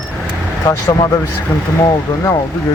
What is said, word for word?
Taşlamada bir sıkıntı mı oldu, ne oldu?